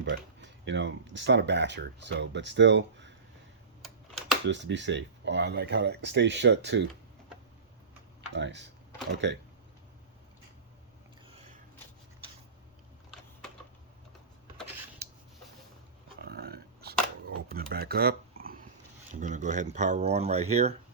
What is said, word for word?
but you know, it's not a basher. So, but still, just to be safe. Oh, I like how that stays shut too. Nice. Okay. All right. So open it back up. I'm gonna go ahead and power on right here.